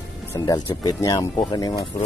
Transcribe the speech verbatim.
Sendal jepitnya ampuh ini Mas Bro.